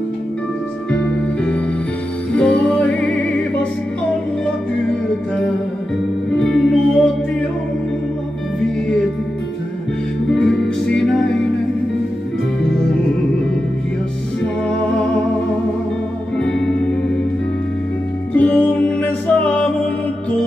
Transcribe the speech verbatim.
Taivas alla yltää, nuotiolla vietyttää, yksinäinen kulkija saa. Kunnes aamun